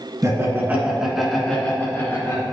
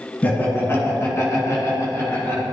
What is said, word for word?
(no speech)